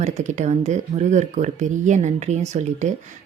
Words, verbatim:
மரத்துக்கிட்ட வந்து முருகருக்கு ஒரு பெரிய நன்றியும் சொல்லிட்டு